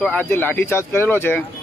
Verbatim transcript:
તો આ જે લાઠીચાર્જ કરેલો છે